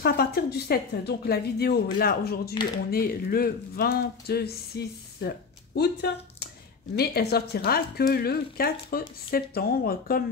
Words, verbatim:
à partir du sept. Donc la vidéo, là, aujourd'hui, on est le vingt-six août. Mais elle sortira que le quatre septembre, comme